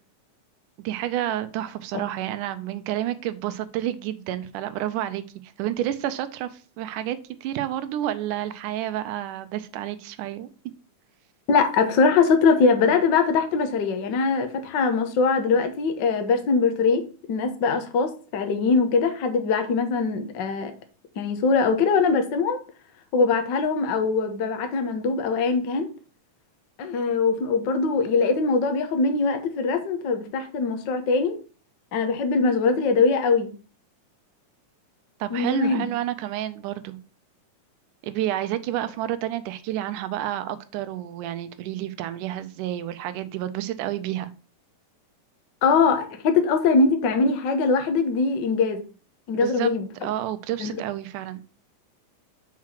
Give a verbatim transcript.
دي حاجة تحفة بصراحة، يعني أنا من كلامك اتبسطت لك جدا، فلا برافو عليكي. طب انت لسه شاطرة في حاجات كتيرة برضو، ولا الحياة بقى داست عليكي شوية؟ لا بصراحة شاطرة فيها. بدأت بقى فتحت مشاريع، يعني أنا فاتحة مشروع دلوقتي، آه، برسم بورتريه الناس بقى أشخاص فعليين وكده. حد بيبعت لي مثلا آه، يعني صورة أو كده وأنا برسمهم وببعتها لهم، أو ببعتها مندوب أو أيا كان. آه، وف- وبرضو لقيت الموضوع بياخد مني وقت في الرسم، ففتحت المشروع تاني. أنا بحب المشغولات اليدوية قوي طب من حلو حلو، زمان. أنا كمان برضو. ابي عايزاكي بقى في مرة تانية تحكي لي عنها بقى أكتر، ويعني تقولي لي بتعمليها ازاي، والحاجات دي بتبسط قوي بيها. اه حتة أصلا إن انتي تعملي حاجة لوحدك دي إنجاز، إنجاز رهيب. بالظبط، اه، وبتبسط قوي فعلا.